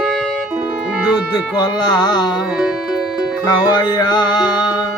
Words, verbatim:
দুধ কলা খাওয়াইয়া